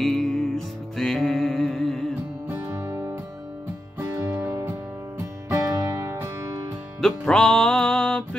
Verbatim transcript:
peace within. The prophet